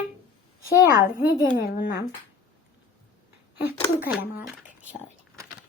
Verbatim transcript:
şey aldık. Ne denir buna? Heh, pul kalem aldık. Şöyle.